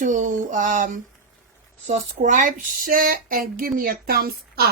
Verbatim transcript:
to um, subscribe, share, and give me a thumbs up.